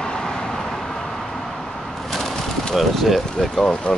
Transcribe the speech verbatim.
Well, that's it. They're gone.